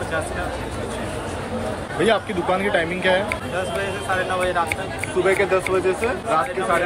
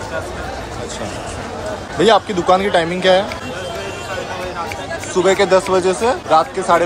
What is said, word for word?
पचास का। अच्छा भैया, आपकी दुकान की टाइमिंग क्या है? दस बजे से साढ़े नौ बजे रात तक। सुबह के दस बजे से रात के साढ़े